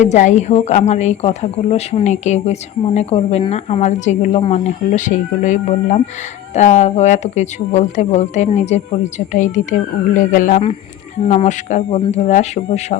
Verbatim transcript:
যাই হোক, আমার এই কথাগুলো শুনে কেউ কিছু মনে করবেন না, আমার যেগুলো মনে হলো সেইগুলোই বললাম। তা এত কিছু বলতে বলতে নিজের পরিচয়টাই দিতে ভুলে গেলাম। নমস্কার বন্ধুরা, শুভ সকাল।